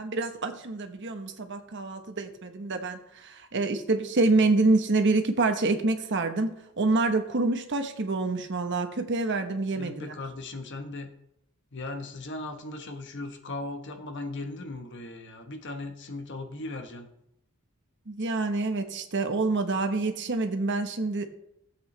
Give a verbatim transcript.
Ben biraz açım da biliyor musun? Sabah kahvaltı da etmedim de ben e, işte bir şey mendilin içine bir iki parça ekmek sardım. Onlar da kurumuş taş gibi olmuş vallahi. Köpeğe verdim Yok be yemediler. kardeşim, sen de yani sıcağın altında çalışıyoruz. Kahvaltı yapmadan gelinir mi buraya ya? Bir tane simit alıp yiyivereceksin. Yani evet işte olmadı abi yetişemedim ben şimdi